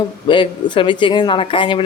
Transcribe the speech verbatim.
ശ്രമിച്ചെങ്കിലും നടക്കാൻ ഇവിടെ